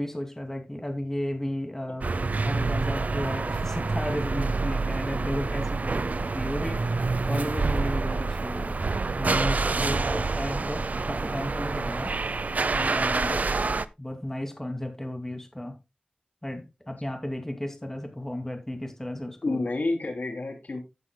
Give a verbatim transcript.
भी सोच रहा था कि अब ये भी सितारे देखो कैसे वो भी बॉलीवुड मूवी में बहुत नाइस कॉन्सेप्ट है वो भी उसका। बट आप यहाँ पे देखिए किस तरह से परफॉर्म करती है, किस तरह से उसको नहीं करेगा क्यों